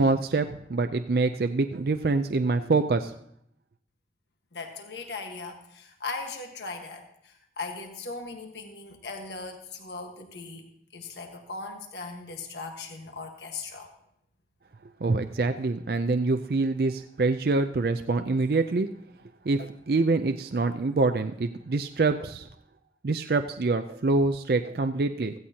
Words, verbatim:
Small step, but it makes a big difference in my focus. That's a great idea. I should try that. I get so many pinging alerts throughout the day. It's like a constant distraction orchestra. Oh, exactly. And then you feel this pressure to respond immediately. If even it's not important, it disrupts disrupts your flow state completely.